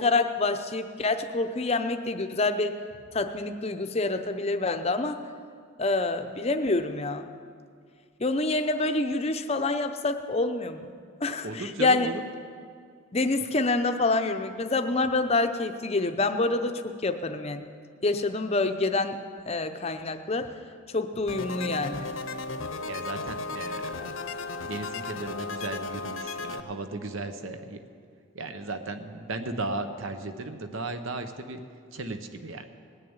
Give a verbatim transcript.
bakarak başlayıp, gerçi korkuyu yenmek de güzel bir tatminlik duygusu yaratabilir bende ama e, bilemiyorum ya. Ya onun yerine böyle yürüyüş falan yapsak olmuyor mu? Olur canım, olur. Yani deniz kenarında falan yürümek. Mesela bunlar bana daha keyifli geliyor. Ben bu arada çok yaparım yani. Yaşadığım bölgeden e, kaynaklı. Çok da uyumlu yani. Ya zaten e, denizin kenarında güzel bir yürüyüş, e, havada güzelse yani zaten ben de daha tercih ederim de daha daha işte bir challenge gibi yani.